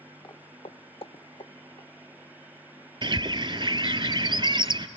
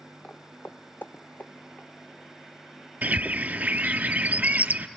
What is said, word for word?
(no speech)